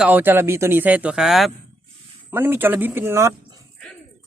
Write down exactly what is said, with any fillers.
ก็เอาจาระบีตัวนี้ใส่ตัวครับมันมีจาระบีเป็นน็อต